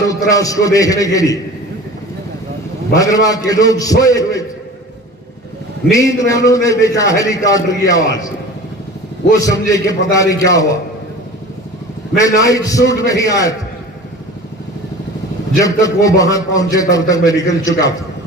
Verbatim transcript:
उत्तराष्ट्र को देखने के लिए भद्रवा के लोग सोए हुए थे। नींद में उन्होंने देखा हेलीकॉप्टर की आवाज, वो समझे कि पता नहीं क्या हुआ। मैं नाइट सूट में ही आया था, जब तक वो वहां पहुंचे तब तक मैं निकल चुका था।